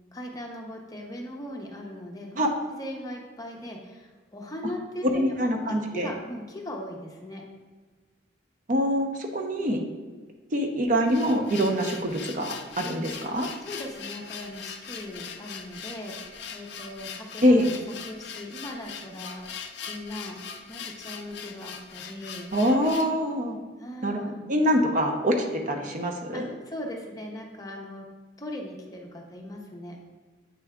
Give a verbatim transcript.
階段登って上の方にあるので、もうは。自然がいっぱいで、お花っあ、ていうよりも、森みたいな感じ木がで。うん、木が多いですね。ああ、そこに、木以外にもいろんな植物があるんですか？そうですね、これあの四季あるので、えっと桜もええ。咲くし、今だったらみんな、ね、イチョウの木があったり。ああ、うなるほん。ぎんなんとか落ちてたりしまあ、す？そうですね、なんかあの、取りに来てる方いますね。